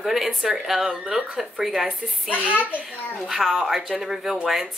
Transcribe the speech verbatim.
I'm going to insert a little clip for you guys to see how our gender reveal went.